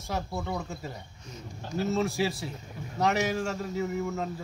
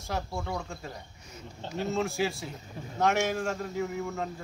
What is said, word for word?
photo ಹೊಡ್ಕೊತೀರ ನಿಮ್ಮನ್ನು ಸೇರಿಸಿ ನಾಳೆ ಏನಾದ್ರೆ ನೀವು ನೀವು ನನ್ನ